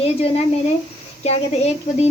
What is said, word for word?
ये जो ना मैंने क्या कहते हैं एक पुदीना